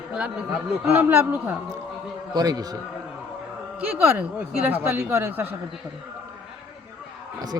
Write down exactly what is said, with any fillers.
লাভলু নাম লাভলু খা করে কিসে কি করে গৃহস্থালী করে চাষাবাদি করে।